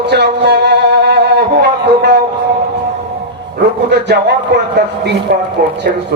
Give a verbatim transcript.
আল্লাহু আকবার। রুকুতে যাওয়ার পরে তাসবিহ পাঠ করছেন।